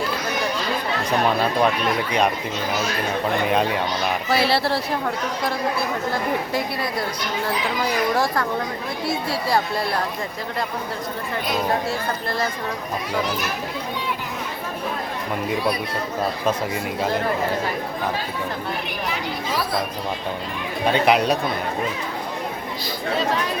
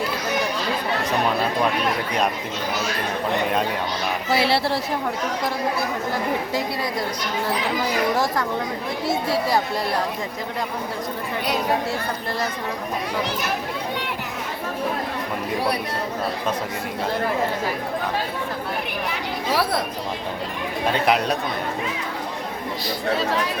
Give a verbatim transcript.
असं मनात वाटलेलं की आरती मिळणार की नाही, पण मिळाली आम्हाला आरती. पहिल्या तर अशी हडतूड करत होते, म्हटलं भेटते की नाही दर्शन. नंतर मग एवढं चांगलं भेटलं, तीच देते आपल्याला. ज्याच्याकडे आपण दर्शनासाठी येतो तेच आपल्याला सगळं. मंदिर बघू शकता, आत्ता सगळे निघाले आरती करून. वातावरण अरे काढलंच नाही.